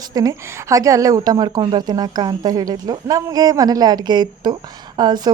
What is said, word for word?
ಹಾಗೆ ಅಲ್ಲೇ ಊಟ ಮಾಡ್ಕೊಂಡು ಬರ್ತೀನಿ ಅಕ್ಕ ಅಂತ ಹೇಳಿದ್ಲು. ನಮಗೆ ಮನೇಲಿ ಅಡುಗೆ ಇತ್ತು. ಸೊ